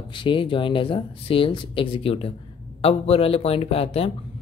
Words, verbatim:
Akshay join as a sales executive. अब ऊपर वाले पॉइंट पे आते हैं